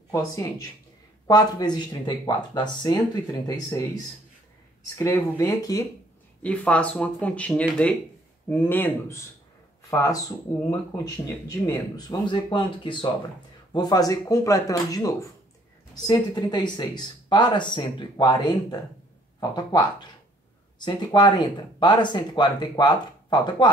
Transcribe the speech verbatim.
quociente. quatro vezes trinta e quatro dá cento e trinta e seis. Escrevo bem aqui e faço uma continha de menos. Faço uma continha de menos. Vamos ver quanto que sobra. Vou fazer completando de novo. cento e trinta e seis para cento e quarenta, falta quatro. cento e quarenta para cento e quarenta e quatro, falta quatro.